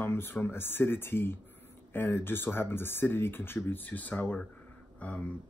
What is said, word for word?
comes from acidity, and it just so happens acidity contributes to sour um,